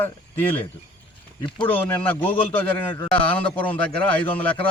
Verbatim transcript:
తీయలేదు. ఇప్పుడు నిన్న గూగుల్తో జరిగినటువంటి ఆనందపురం దగ్గర ఐదు వందల ఎకరాలు